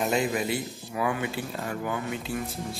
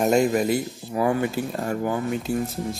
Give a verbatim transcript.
தலைவலி, vomiting or vomiting sensation.